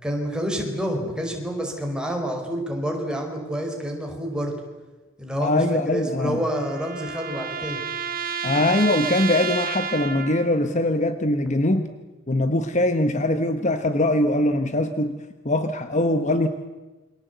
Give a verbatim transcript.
كان ما كانوش ابنهم، ما كانش ابنهم بس كان معاهم على طول، كان برضه بيعامله كويس كأنه اخوه برضه، اللي هو مش ايوه فاكر ايوه اسمه، اللي هو اه رمزي خده بعد كده. ايوه وكان بيقعدوا معاه حتى لما جه يقرا الرساله اللي جت من الجنوب، وان ابوه خاين ومش عارف ايه وبتاع، خد رايه وقال له انا مش هسكت واخد حقه، وقال له